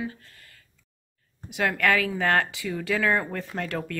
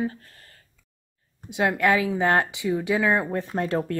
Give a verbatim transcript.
So I'm adding that to dinner with my dopey